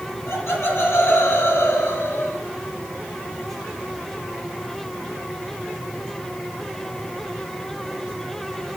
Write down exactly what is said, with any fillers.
(no speech)